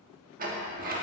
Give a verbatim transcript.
(no speech)